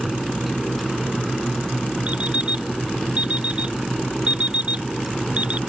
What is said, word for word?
(no speech)